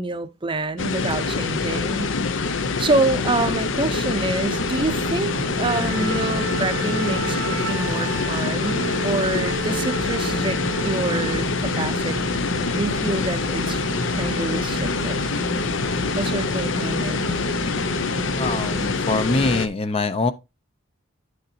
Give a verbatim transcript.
meal plan without changing. So, uh, my question is, do you think uh, meal prepping makes cooking more fun, or does it restrict your capacity? Do you feel that it's kind of restricted? What's your point on it? Um, for me, in my own